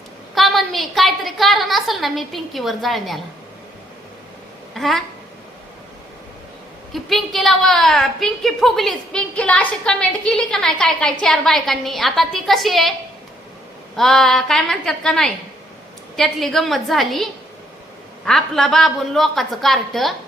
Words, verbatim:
का म्हण मी काहीतरी कारण असेल ना मी पिंकीवर जाळण्याला. हा की पिंकीला पिंकी फुगलीच, पिंकीला अशी कमेंट केली का नाही काय काय चार बायकांनी. आता ती कशी आहे काय म्हणतात का नाही, त्यातली गंमत झाली. आपला बाबून लोकांचं कार्ट